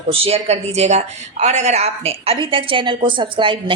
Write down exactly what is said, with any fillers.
को शेयर कर दीजिएगा। और अगर आपने अभी तक चैनल को सब्सक्राइब नहीं